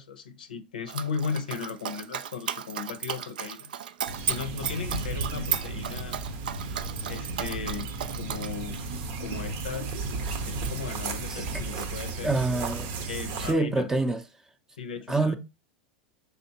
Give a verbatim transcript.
O sea, si, si tienes un muy buen desayuno y lo complementas con, con un batido de proteína, y no, no tiene que ser una proteína este, como, como esta, este como ganador de ser, sino puede ser Ah, eh, sí, avena. proteínas. Sí, de hecho, Ah,